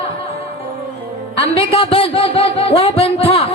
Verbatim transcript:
अंबिका बन वो बन था